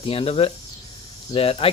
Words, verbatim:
the end of it that I